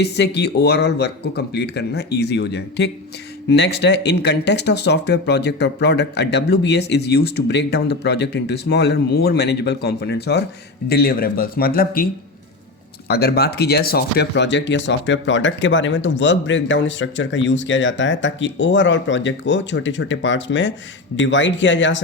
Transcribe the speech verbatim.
इससे कि overall work को कंप्लीट करना ईजी हो जाए, ठीक। नेक्स्ट है, in context of software project और product a W B S is use to break down the project into smaller more manageable components और डिलीवरेबल्स। मतलब कि अगर बात की जाए सॉफ्टवेयर प्रोजेक्ट या सॉफ्टवेयर प्रोडक्ट के बारे में, तो वर्क ब्रेकडाउन स्ट्रक्चर का यूज़ किया जाता है ताकि ओवरऑल प्रोजेक्ट को छोटे छोटे पार्ट्स में डिवाइड किया जा सके